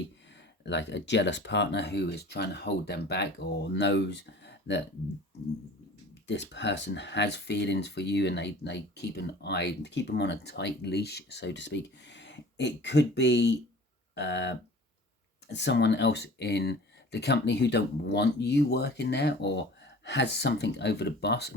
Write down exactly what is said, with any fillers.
like a jealous partner who is trying to hold them back, or knows that this person has feelings for you and they, they keep an eye, keep them on a tight leash, so to speak. It could be uh, someone else in the company who don't want you working there, or has something over the boss